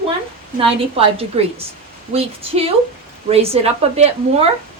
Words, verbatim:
one, ninety-five degrees. Week two, raise it up a bit more,